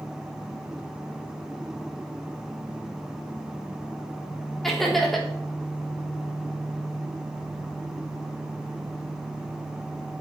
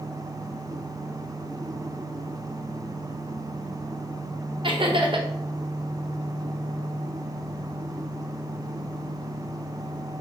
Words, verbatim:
(no speech)